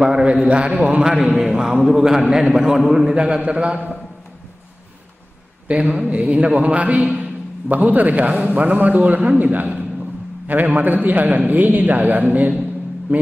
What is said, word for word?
පාර වැදිලා හරි කොහොම හරි මේ ආමුදුරු ගහන්නේ නැහැ නේ බණවඩුවල නිදාගත්තට කාට. තේරෙනවද? ඒ ඉන්න කොහොම හරි බහුතරයා බණවඩුවල නම් නිදාගන්නවා. හැබැයි මතක තියාගන්න ඒ නිදාගන්නේ